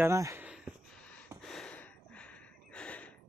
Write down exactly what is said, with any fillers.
है ना।